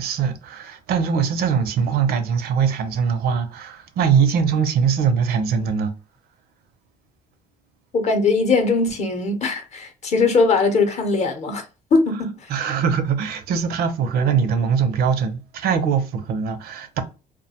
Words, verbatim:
是，但如果是这种情况感情才会产生的话，那一见钟情是怎么产生的呢？我感觉一见钟情，其实说白了就是看脸嘛。就是它符合了你的某种标准，太过符合了，导